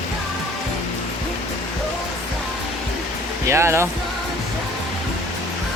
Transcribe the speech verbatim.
Yan, no?